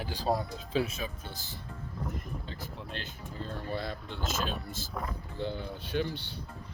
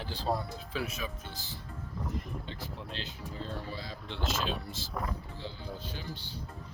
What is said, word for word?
I just wanted to finish up this explanation here on what happened to the shims. The shims